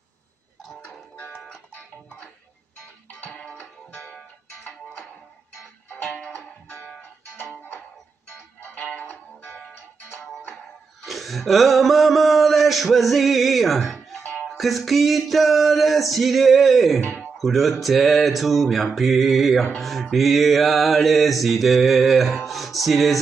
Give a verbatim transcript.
Un moment de choisir, qu'est-ce qui t'a décidé? Coup de tête ou bien pire, l'idéal, les idées, si les